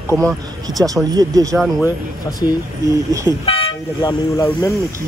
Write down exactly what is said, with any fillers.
comment la situation liée déjà, nous, ça c'est réclamé là même qui